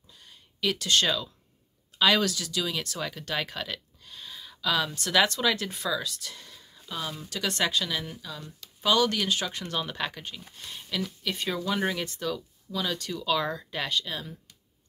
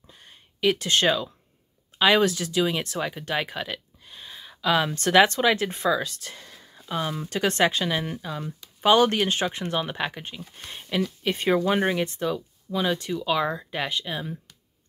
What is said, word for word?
it to show. I was just doing it so I could die cut it. Um, so that's what I did first. Um, took a section and um, followed the instructions on the packaging. And if you're wondering, it's the one oh two R M